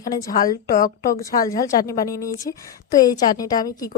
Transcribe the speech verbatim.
এখানে ঝাল টক টক ঝাল ঝাল চাটনি বানিয়ে নিয়েছি। তো এই চাটনিটা আমি কি